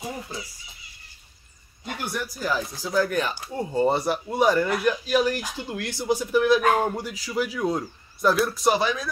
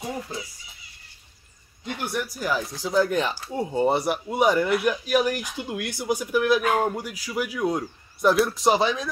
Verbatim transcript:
compras de duzentos reais. Você vai ganhar o rosa, o laranja e além de tudo isso, você também vai ganhar uma muda de chuva de ouro. Você tá vendo que só vai melhorar.